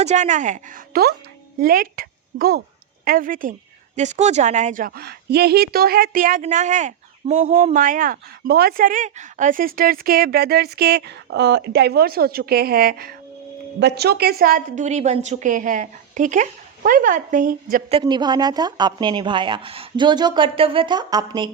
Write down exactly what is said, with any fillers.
जाना है तो लेट गो एवरीथिंग, जिसको जाना है जाओ। यही तो है त्यागना है, मोह माया। बहुत सारे सिस्टर्स के ब्रदर्स के डाइवोर्स हो चुके हैं, बच्चों के साथ दूरी बन चुके हैं, ठीक है, कोई बात नहीं, जब तक निभाना था आपने निभाया, जो जो कर्तव्य था आपने